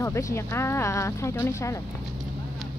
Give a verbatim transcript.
họ biết gì cả thay cho nên sai rồi